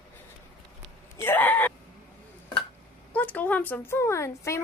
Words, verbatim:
Yeah! Let's go have some fun, family.